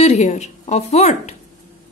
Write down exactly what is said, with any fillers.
here of what?